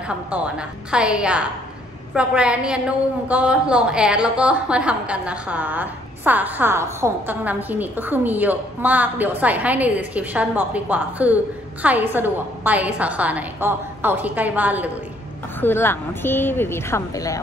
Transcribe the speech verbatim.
ทำต่อนะใครอยากรักแร้เนียนนุ่มก็ลองแอดแล้วก็มาทำกันนะคะสาขาของกังนำคลินิกก็คือมีเยอะมากเดี๋ยวใส่ให้ใน description บอกดีกว่าคือใครสะดวกไปสาขาไหนก็เอาที่ใกล้บ้านเลยคือหลังที่วิวิทำไปแล้ว